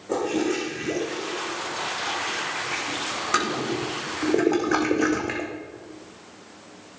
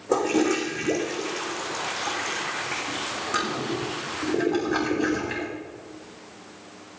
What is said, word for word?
(no speech)